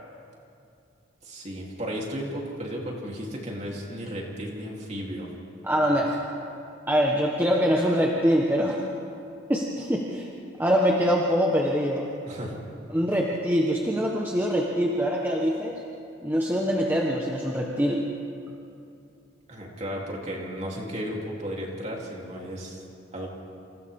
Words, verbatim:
Sí, por ahí estoy un poco perdido porque me dijiste que no es ni reptil ni anfibio. Ah, no me... A ver, yo creo que no es un reptil, pero... ahora me he quedado un poco perdido. Un reptil, yo es que no lo considero reptil, pero ahora que lo dices, no sé dónde meterlo si no es un reptil. Claro, porque no sé en qué grupo podría entrar si no es algo